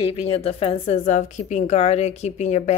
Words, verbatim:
keeping your defenses up, keeping guarded, keeping your back